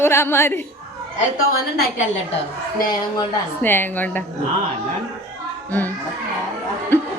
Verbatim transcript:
ൂറാമാര് സ്നേഹം കൊണ്ടാ സ്നേഹം കൊണ്ടാ